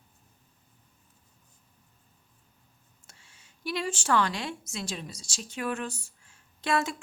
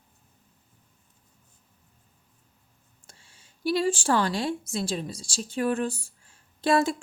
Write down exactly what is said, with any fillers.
Yine üç tane zincirimizi çekiyoruz. Geldik